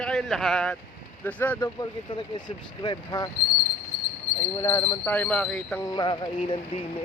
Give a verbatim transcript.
kayong lahat. Basta don't forget to like and subscribe ha. Ay wala naman tayo makakitang makakainan din eh.